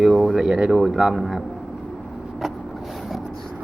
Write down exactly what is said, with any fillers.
วิวละเอียดให้ดูอีกรอบนึงครับ